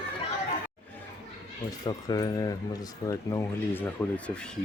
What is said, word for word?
Ось так, можна сказати, на углі знаходиться вхід.